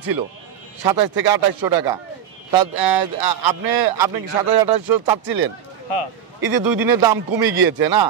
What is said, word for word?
ছিল সাতাশ থেকে আঠাশশো টাকা। তা আপনি আপনি কি সাতাশ আঠাশশো চাচ্ছিলেন? এই যে দুই দিনের দাম কমে গিয়েছে না,